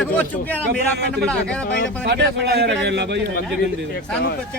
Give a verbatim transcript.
ਉਹ ਚੁੱਕਿਆ ਨਾ ਮੇਰਾ ਪਿੰਡ ਬਣਾ ਕੇ ਬਾਈ ਦਾ ਪਤਾ ਨਹੀਂ ਕਿਹੜਾ ਪਿੰਡ ਆ ਯਾਰ ਗੱਲਾਂ ਬਾਈ ਪੰਜ ਦਿਨ ਦੇ ਸਾਨੂੰ